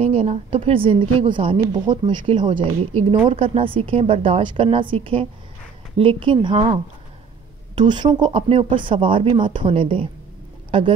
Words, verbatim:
ना तो फिर ज़िंदगी गुजारनी बहुत मुश्किल हो जाएगी। इग्नोर करना सीखें, बर्दाश्त करना सीखें, लेकिन हाँ दूसरों को अपने ऊपर सवार भी मत होने दें। अगर